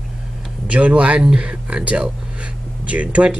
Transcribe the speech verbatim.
June first until June twentieth.